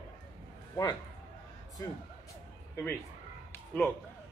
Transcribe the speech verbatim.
One, two, three, look.